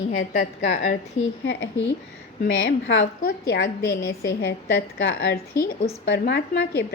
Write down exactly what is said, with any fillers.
है। तत् का अर्थ ही है ही मैं भाव को त्याग देने से है। तत् का अर्थ ही उस परमात्मा के